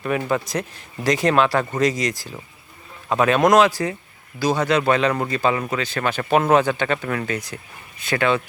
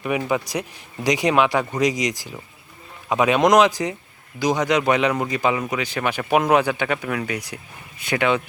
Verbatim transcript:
Payment পাচ্ছে দেখে মাথা ঘুরে গিয়েছিল। আবার এমনও আছে দু হাজার ব্রয়লার মুরগি পালন করে সে মাসে পনেরো হাজার টাকা পেমেন্ট পেয়েছে। সেটা হচ্ছে